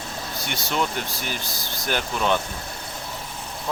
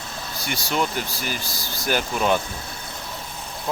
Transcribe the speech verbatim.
всі соти, всі, все акуратно.